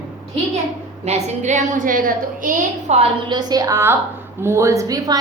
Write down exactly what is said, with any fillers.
ठीक है, मेसन ग्राम हो जाएगा। तो एक फार्मूले से आप मोल्स भी फाइंड